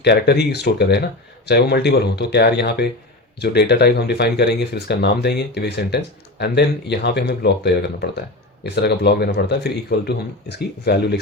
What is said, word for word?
Character ही store कर रहे हैं ना, चाहे वो मल्टीपल हो। तो कैर यहाँ पे जो डेटा टाइप हम डिफाइन करेंगे, फिर इसका नाम देंगे कि भाई सेंटेंस, एंड देन यहाँ पे हमें ब्लॉक तैयार करना पड़ता है, इस तरह का ब्लॉक देना पड़ता है, फिर इक्वल टू हम इसकी वैल्यू लिख